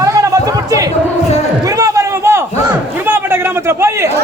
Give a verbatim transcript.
குருமாபுரம் போ குருமாபேட்டை கிராமத்துல போய்